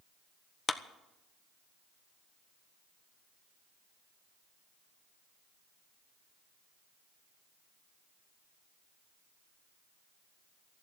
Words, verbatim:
(no speech)